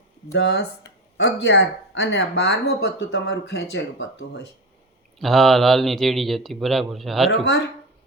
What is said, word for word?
દસ, અગિયાર અને આ બારમો પત્તું તમારું ખેંચેલું પત્તું હોય. હા, લાલની તેડી જતી, બરાબર છે. બરાબર.